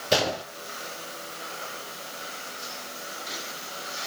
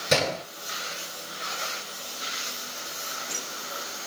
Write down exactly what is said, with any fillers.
(no speech)